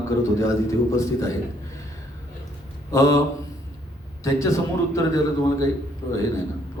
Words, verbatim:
करत होते, आज इथे उपस्थित आहेत. त्यांच्यासमोर उत्तर द्यायला तुम्हाला काही हे नाही ना?